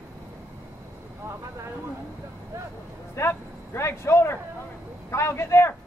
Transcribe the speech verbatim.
Step. Greg, shoulder. Kyle, get there.